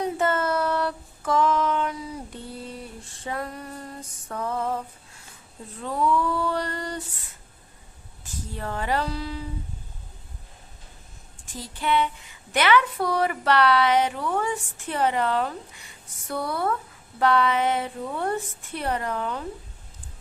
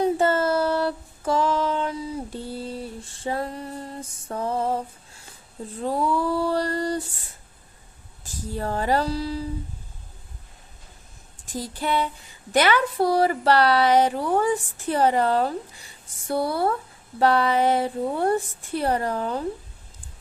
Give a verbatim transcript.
the conditions of Rolle's theorem. ठीक है, therefore by Rolle's theorem, so by Rolle's theorem